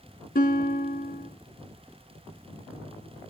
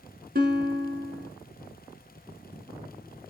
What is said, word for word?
(no speech)